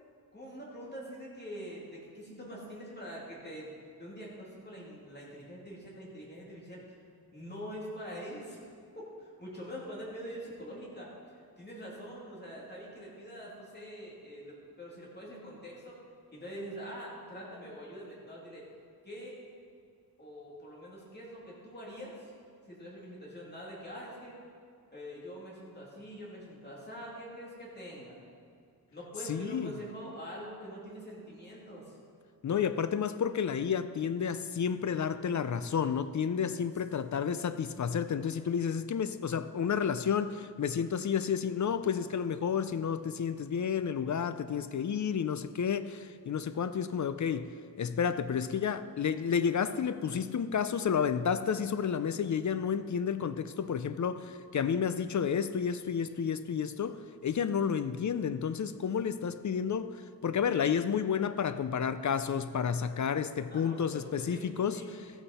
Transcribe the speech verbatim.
¿Cómo una pregunta así de que, de qué síntomas tienes para que te dé un diagnóstico la, la inteligencia artificial? La inteligencia artificial no es para eso, mucho menos para dar medio psicológica. Tienes razón, o sea, está bien que le pidas, no sé, eh, pero si le pones el contexto y entonces dices, ah, trátame o ayúdame, no, dile, ¿qué, o por lo menos, qué es lo que tú harías si tuvieras mi situación? Nada de que, ah, es que eh, yo me siento así, yo me siento así, ¿qué crees que tenga? No puedes dar un consejo a algo que no tiene sentimientos. No, y aparte más porque la I A tiende a siempre darte la razón, ¿no? Tiende a siempre tratar de satisfacerte. Entonces, si tú le dices, es que, me, o sea, una relación, me siento así, así, así. No, pues es que a lo mejor si no te sientes bien en el lugar, te tienes que ir y no sé qué, y no sé cuánto. Y es como de, ok, espérate, pero es que ya le, le llegaste y le pusiste un caso, se lo aventaste así sobre la mesa y ella no entiende el contexto, por ejemplo, que a mí me has dicho de esto y esto y esto y esto y esto. Ella no lo entiende. Entonces, ¿cómo le estás pidiendo? Porque, a ver, la I A es muy buena para comparar casos, para sacar este, puntos específicos,